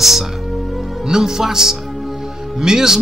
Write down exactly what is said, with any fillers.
Não faça. Mesmo